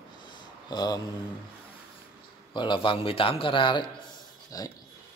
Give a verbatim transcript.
uh, gọi là vàng mười tám carat đấy. Đấy,